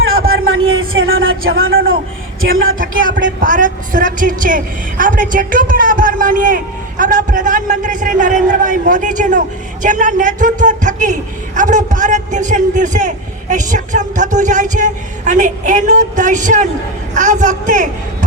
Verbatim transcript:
આભાર માનીએ સેનાના જવાનોનો જેમના થકી આપણે ભારત સુરક્ષિત છે. આપણે જેટલું પણ આભાર માનીએ આપણા પ્રધાનમંત્રી શ્રી નરેન્દ્રભાઈ મોદીજીનો જેમના નેતૃત્વ થકી આપણું ભારત દિવસે ને દિવસે એ સક્ષમ થતું જાય છે અને એનું દર્શન આ વખતે